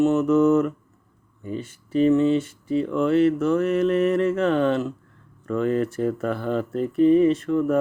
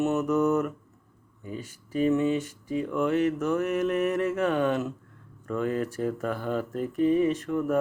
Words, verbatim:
মধুর মিষ্টি মিষ্টি ওই দোয়েলের গান রয়েছে তাহাতে কি সুধা।